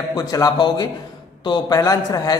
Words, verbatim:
App को चला पाओगे। तो पहला आंसर है